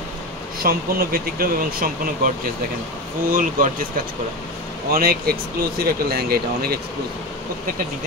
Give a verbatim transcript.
সম্পূর্ণ ব্যতিক্রম এবং সম্পূর্ণ গর্জিয়াস। দেখেন ফুল গর্জিয়াস কাজ করা, অনেক এক্সক্লুসিভ একটা লেহেঙ্গা, এটা অনেক এক্সক্লুসিভ। প্রত্যেকটা ডিজাইন